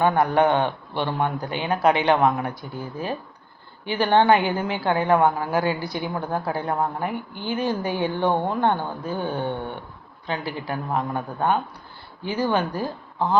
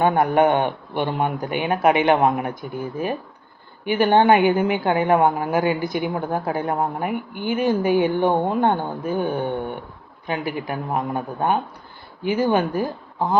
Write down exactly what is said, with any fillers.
நல்லா வருமானு தெரியல. ஏன்னா கடையில் வாங்கின செடி இது. இதெல்லாம் நான் எதுவுமே கடையில் வாங்கினேங்க. ரெண்டு செடி மட்டும் தான் கடையில் வாங்கினேன். இது இந்த எல்லோவும் நான் வந்து ஃப்ரெண்டுக்கிட்டேன்னு வாங்கினது தான். இது வந்து